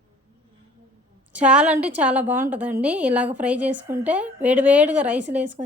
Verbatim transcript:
చాలా అంటే చాలా బాగుంటుందండి. ఇలాగ ఫ్రై చేసుకుంటే వేడివేడిగా రైస్లో వేసుకొని